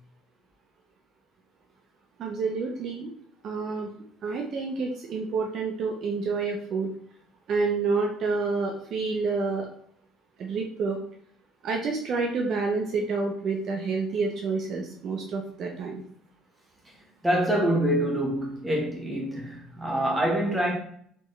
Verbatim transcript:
Absolutely. Uh, I think it's important to enjoy a food and not uh, feel uh, reprobed. I just try to balance it out with the healthier choices most of the time. That's a good way to look at it. Uh, I've been trying